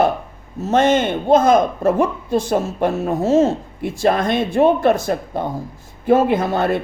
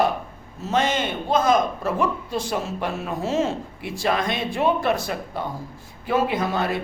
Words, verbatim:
मैं वह प्रभुत्व संपन्न हूँ कि चाहे जो कर सकता हूँ, क्योंकि हमारे